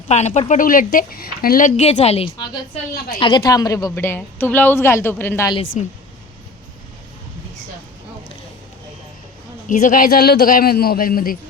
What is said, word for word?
पानं पटपट उलटते आणि लगेच आले. अगं चल ना बाई. अगं थांब रे बबड्या, तू ब्लाऊज घाल तोपर्यंत आलेस मी. हिचं काय चाललं होतं काय माहित मोबाईलमध्ये.